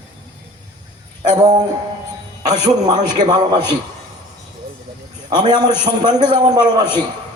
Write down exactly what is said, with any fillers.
এবং আসুন মানুষকে ভালোবাসি। আমি আমার সন্তানকে যেমন ভালোবাসি